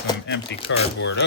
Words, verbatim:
some empty cardboard